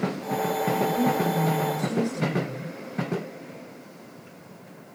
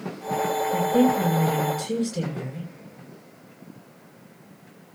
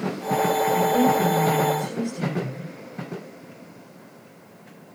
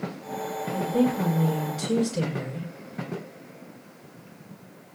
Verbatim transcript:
Open Tuesday.